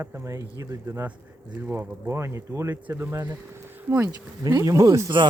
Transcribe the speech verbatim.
Їдуть до нас зі Львова. Боні туляться до мене. Монечка. Він йому сразу